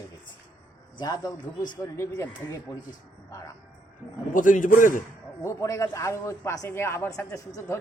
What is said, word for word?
গেছে যা তো ধুপুস করে নেবে যে ভেঙে পড়েছে ভাড়া উপর থেকে নিচে পড়ে গেছে ও পড়ে গেছে আর ওই পাশে যে আবার সাথে সুতো ধরে